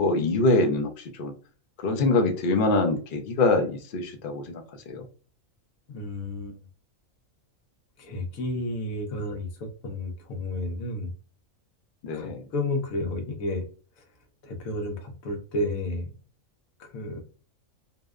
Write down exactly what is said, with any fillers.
거 이외에는 혹시 좀 그런 생각이 들 만한 계기가 있으시다고 생각하세요? 음. 계기가 있었던 경우에는 네. 가끔은 그래요. 이게 대표가 좀 바쁠 때 그